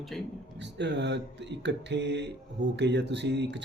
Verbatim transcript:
चाहिए इकट्ठे होके या तुसी